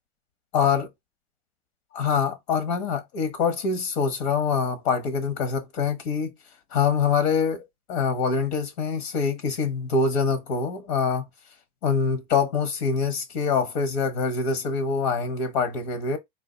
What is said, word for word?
और हाँ, और मैं ना एक और चीज़ सोच रहा हूँ अ, पार्टी के दिन कर सकते हैं कि हम हमारे अ, वॉलंटियर्स में से ही किसी दो जनों को अ, उन टॉप मोस्ट सीनियर्स के ऑफ़िस या घर जिधर से भी वो आएँगे पार्टी के लिए